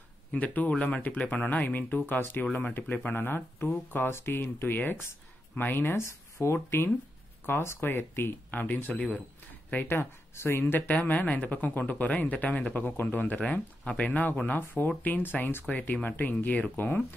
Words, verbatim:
இந்த two உள்ள multiply பண்ணோம்னா ஐ மீன் two cos t உள்ள மல்டிப்ளை பண்ணோம்னா two cos t into x minus fourteen cos square t அப்படினு சொல்லி வரும் ரைட்டா சோ இந்த டேர்மை நான் இந்த பக்கம் கொண்டு போறேன் இந்த டேர்ம் இந்த பக்கம் கொண்டு வந்தறேன் அப்ப என்ன ஆகும்னா fourteen sin square t மட்டும் இங்கே இருக்கும்